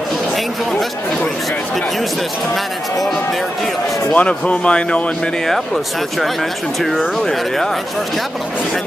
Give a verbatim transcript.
Angel investment groups that use this to manage all of their deals. One of whom I know in Minneapolis, That's which right. I mentioned to you earlier. Yeah. Rainsource Capital. And